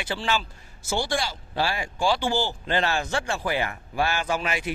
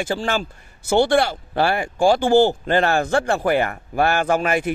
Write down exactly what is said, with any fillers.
hai chấm năm số tự động đấy, có turbo nên là rất là khỏe. Và dòng này thì